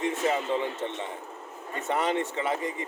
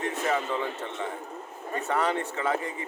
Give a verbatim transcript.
दिन से आंदोलन चल रहा है। किसान इस कड़ाके की